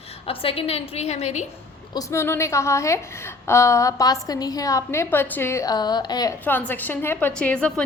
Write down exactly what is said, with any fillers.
अब second entry है मेरी, उसमें उन्होंने कहा है आ, पास करनी है आपने परचे ट्रांजैक्शन है परचेज ऑफ